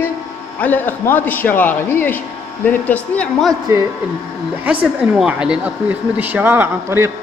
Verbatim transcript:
على اخماد الشراره. ليش؟ لان التصنيع مالته حسب انواعه، لان اكو يخمد الشراره عن طريق